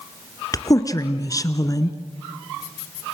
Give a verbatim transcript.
torturing Miss Chauvelin.